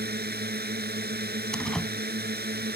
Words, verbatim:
(no speech)